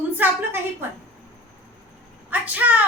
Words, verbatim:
तुमचं आपलं काही पण. अच्छा